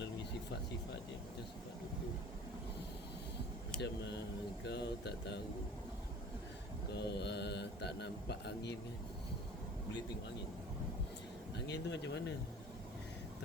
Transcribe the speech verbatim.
Ni sifat-sifat dia macam sifat dukun. Macam uh, kau tak tahu, kau uh, tak nampak angin kan, boleh tengok angin. Angin tu macam mana?